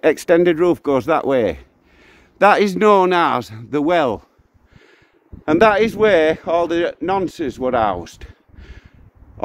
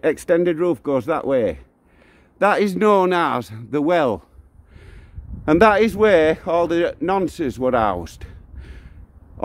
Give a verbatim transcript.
extended roof goes that way. That is known as the well. And that is where all the nonces were housed.